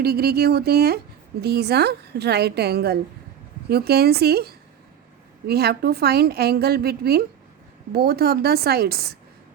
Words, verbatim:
Degree के होते हैं? These are right angle. You can see we have to find angle between both of the sides.